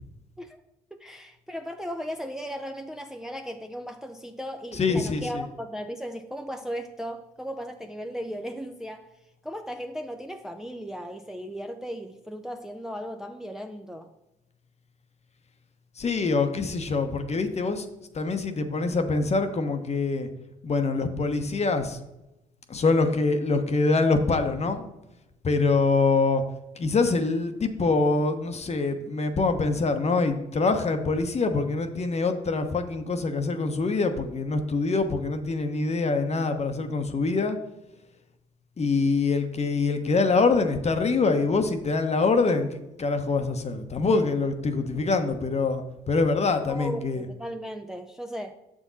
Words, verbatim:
Pero aparte vos veías el video y era realmente una señora que tenía un bastoncito y Sí, la sí, noqueaba sí. contra el piso y decís, ¿cómo pasó esto? ¿Cómo pasa este nivel de violencia? ¿Cómo esta gente no tiene familia y se divierte y disfruta haciendo algo tan violento? Sí, o qué sé yo, porque viste vos también si te pones a pensar como que, bueno, los policías son los que, los que dan los palos, ¿no? Pero quizás el tipo, no sé, me pongo a pensar, ¿no? Y trabaja de policía porque no tiene otra fucking cosa que hacer con su vida, porque no estudió, porque no tiene ni idea de nada para hacer con su vida. Y el que, y el que da la orden está arriba y vos si te dan la orden, ¿qué carajo vas a hacer? Tampoco es que lo estoy justificando, pero, pero es verdad también Oh, que... totalmente, yo sé.